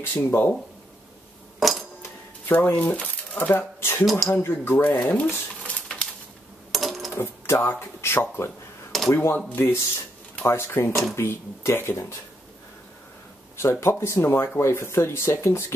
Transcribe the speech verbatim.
mixing bowl. Throw in about two hundred grams of dark chocolate. We want this ice cream to be decadent. So pop this in the microwave for thirty seconds.